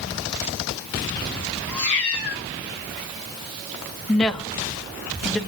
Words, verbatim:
No. The